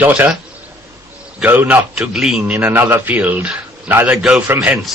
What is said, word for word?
Daughter, go not to glean in another field, neither go from hence.